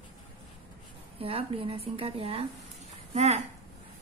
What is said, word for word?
Ya, pelina singkat ya. Nah,